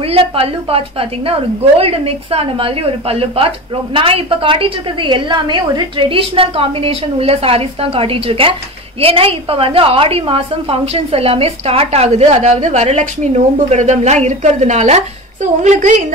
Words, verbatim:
உள்ள பல்லு பாட் பாத்தீங்கன்னா ஒரு கோல்டு மிக்ஸ் ஆன மாதிரி ஒரு பல்லு பாட். நான் இப்ப காட்டிட்டு இருக்கிறது எல்லாமே ஒரு ட்ரெடிஷனல் காம்பினேஷன் உள்ள சாரீஸ் தான் காட்டிட்டு இருக்கேன். ஏன்னா இப்ப வந்து ஆடி மாசம் ஃபங்க்ஷன்ஸ் எல்லாமே ஸ்டார்ட் ஆகுது, அதாவது வரலட்சுமி நோன்பு விரதம் எல்லாம் இருக்கிறதுனால சோ உங்களுக்கு இந்த